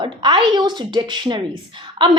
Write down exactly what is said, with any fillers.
I used dictionaries. A